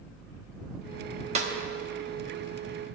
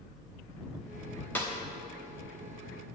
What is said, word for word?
(no speech)